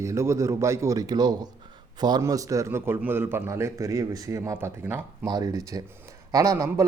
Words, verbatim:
எழுபது ரூபாய்க்கு ஒரு கிலோ ஃபார்மர்ஸ்ட்டேருந்து கொள்முதல் பண்ணாலே பெரிய விஷயமாக பார்த்திங்கன்னா மாறிடுச்சு. ஆனால் நம்மள